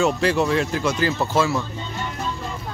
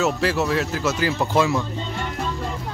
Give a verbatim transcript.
Big over here, trick or treating pa Koima.